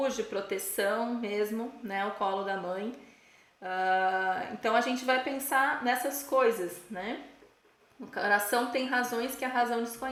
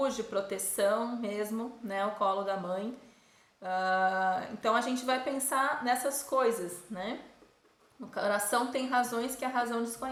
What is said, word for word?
de proteção mesmo, né, o colo da mãe. Uh, então a gente vai pensar nessas coisas, né? O coração tem razões que a razão desconhece.